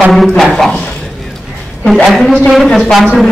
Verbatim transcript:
public platforms. His administrative responsibilities